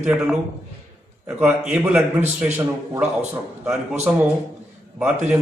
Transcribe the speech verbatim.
తెలివితేటలు, ఒక able administration కూడా అవసరం. దానికోసము భారతీయ